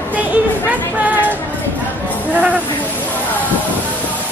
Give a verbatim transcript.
They're eating breakfast.